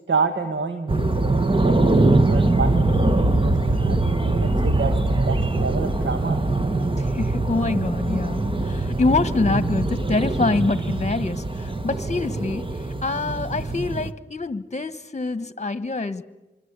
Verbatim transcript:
start annoying. That's drama. Oh my god, yeah. Emotional hackers, just terrifying but hilarious. But seriously, uh, I feel like even this uh, this idea is